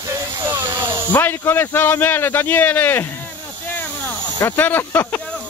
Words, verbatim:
Vai con le salamelle, Daniele! Terra, terra! A terra!